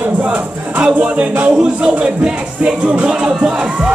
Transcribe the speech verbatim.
I wanna know who's going backstage or one of us.